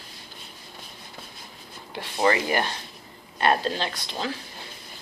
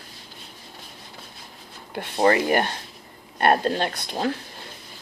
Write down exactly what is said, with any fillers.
before you add the next one.